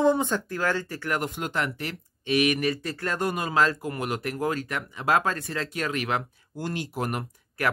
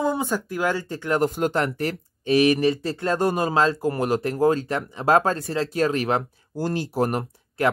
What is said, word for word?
Vamos a activar el teclado flotante. En el teclado normal, como lo tengo ahorita, va a aparecer aquí arriba un icono que